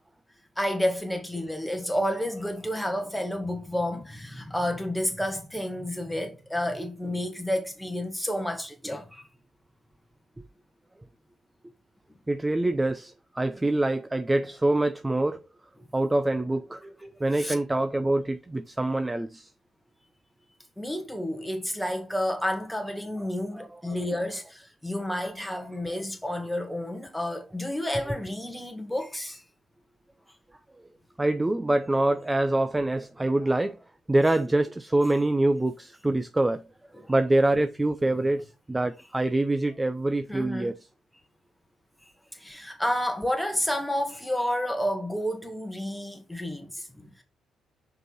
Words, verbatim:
I definitely will. It's always good to have a fellow bookworm uh, to discuss things with. Uh, it makes the experience so much richer. It really does. I feel like I get so much more out of an book when I can talk about it with someone else. Me too. It's like uh, uncovering new layers you might have missed on your own. Uh, do you ever reread books? I do, but not as often as I would like. There are just so many new books to discover, but there are a few favorites that I revisit every few years. Uh, what are some of your uh, go to rereads?